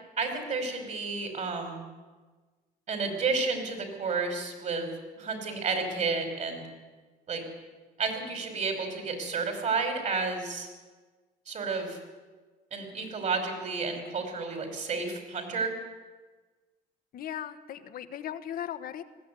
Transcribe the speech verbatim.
I think there should be um, an addition to the course with hunting etiquette and like I think you should be able to get certified as sort of an ecologically and culturally like safe hunter. Yeah, they wait, they don't do that already?